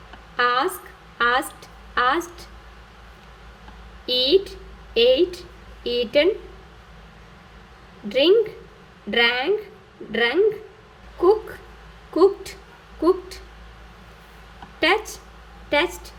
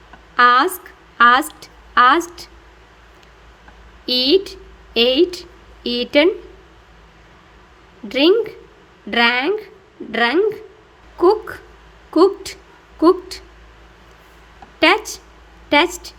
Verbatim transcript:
ask, asked, asked, eat, ate, eaten, drink, drank, drunk, cook, cooked, cooked, touch, touched,